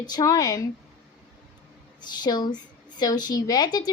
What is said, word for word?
the time, so, so she read the